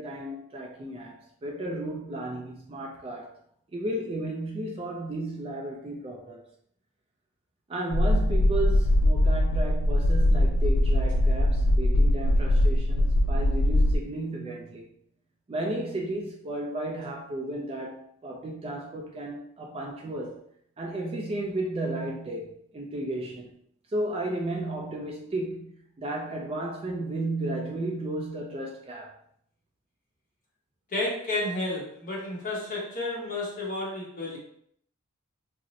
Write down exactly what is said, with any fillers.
time tracking apps, better route planning, smart cards. It will eventually solve these reliability problems. And once people's can track process like they drive cabs, waiting time frustrations while reduce significantly. Many cities worldwide have proven that public transport can a punctual and efficient with the right day integration. So I remain optimistic that advancement will gradually close the trust gap. Tech can help, but infrastructure must evolve equally.